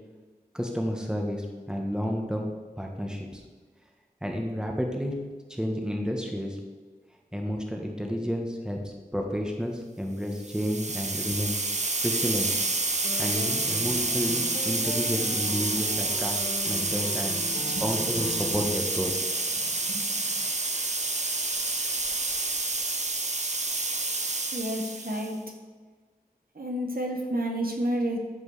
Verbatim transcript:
customer service, and long term partnerships. And in rapidly changing industries, emotional intelligence helps professionals embrace change and remain resilient. And emotionally intelligent individuals attract mentors and also support their growth. Yes, right. And self management